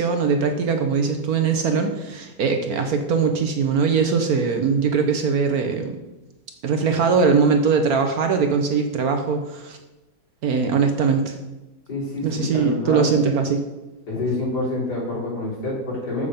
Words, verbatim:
o de práctica, como dices tú, en el salón, eh, que afectó muchísimo, ¿no? Y eso se, yo creo que se ve re, reflejado en el momento de trabajar o de conseguir trabajo, eh, honestamente. Sí, sí, no sé si tú lo sientes así. Estoy cien por ciento de acuerdo con usted, porque a mí